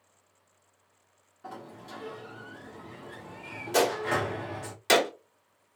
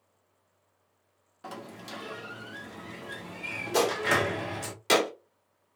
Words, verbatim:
(no speech)